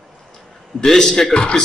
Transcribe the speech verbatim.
देश के कटकी